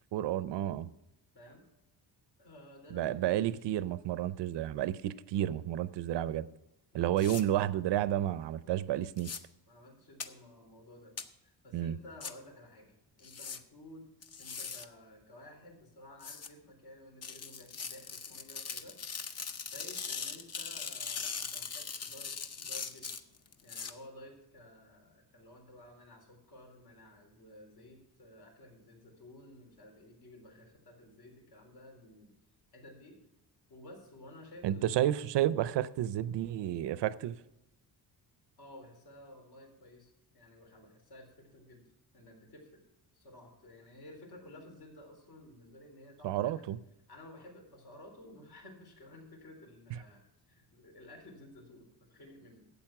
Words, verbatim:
فور ارم، اه آه. فاهم. آه ده اللي بق- كنت بقالي بعمله. كتير ما اتمرنتش دراع، بقالي كتير كتير ما اتمرنتش دراع بجد. اللي هو يوم لوحده دراع ده ما عملتهاش بقالي سنين. ما عملتش انت الم- الموضوع ده. بس انت امم. هقول لك على حاجه، انت المفروض انت ك... كواحد الصراحه انا عارف جسمك يعني، وان انت جسمك اكيد بيحرق ميه وكده. شايف ان انت لا انت محتاج دايت دايت جدا. يعني اللي هو دايت ك كان لو انت بقى مانع سكر، مانع ز- زيت، اكلك بزيت زيتون، مش عارف ايه، تجيب البخاخه بتاعت الزيت، الكلام ده، الحتت دي وبس. وانا شايف ان انت شايف الموضوع شايف بخاخة الزيت دي افكتيف؟ اه بحسها والله كويس يعني، بح- بحسها افكتيف جدا انك بتفرق الصراحه. يعني هي الفكره كلها في الزيت ده اصلا بالنسبه لي ان هي طعمه حلو. سعراته. انا ما بحب سعراته، وما بحبش كمان فكره ال- الاكل بزيت زيتون، بتخنق منه.